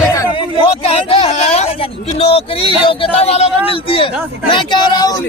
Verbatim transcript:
वो कहते हैं कि नौकरी योग्यता वालों को मिलती है। मैं कह रहा हूँ